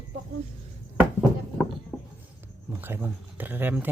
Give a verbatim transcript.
บังใครบ้างเตรียม